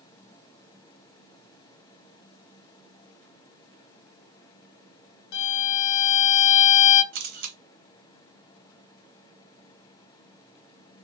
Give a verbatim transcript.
(no speech)